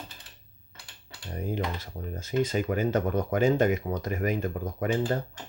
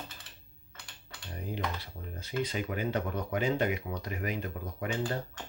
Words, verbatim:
Ahí lo vamos a poner así, seiscientos cuarenta por doscientos cuarenta, que es como trescientos veinte por doscientos cuarenta.